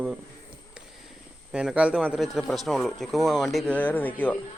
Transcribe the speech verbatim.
വേനൽക്കാലത്ത് മാത്രമേ ഇച്ചിരി പ്രശ്നമുള്ളൂ. ചിക്കു വണ്ടി കയറി നിൽക്കുക.